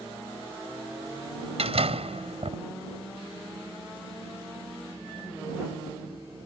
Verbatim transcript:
(no speech)